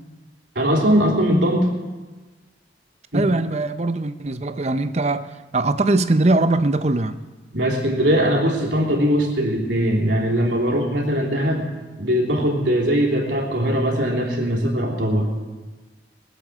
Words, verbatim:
انا اصلا اصلا من طنطا. ايوه يعني بقى برضه بالنسبه لك يعني انت، يعني اعتقد اسكندريه اقرب لك من ده كله يعني. ما اسكندريه، انا بص طنطا دي وسط الاثنين، يعني لما بروح مثلا دهب ب- باخد زي ده بتاع القاهره مثلا، نفس المسافه يعتبر.